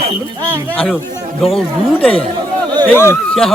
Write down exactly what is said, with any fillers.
আৰু দল দুয়োটাই এই উৎসাহ